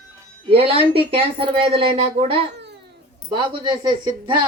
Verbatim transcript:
ఎలాంటి క్యాన్సర్ వ్యాధులైనా కూడా బాగు చేసే సిద్ధ